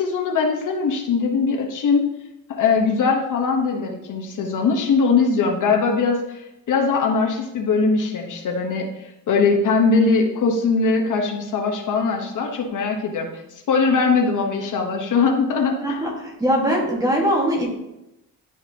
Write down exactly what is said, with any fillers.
sezonu ben izlememiştim. Dedim bir açayım. Ee, güzel falan dediler ikinci sezonu. Şimdi onu izliyorum. Galiba biraz biraz daha anarşist bir bölüm işlemişler. Hani böyle pembeli kostümlere karşı bir savaş falan açtılar. Çok merak ediyorum. Spoiler vermedim ama inşallah şu an. Ya ben galiba onu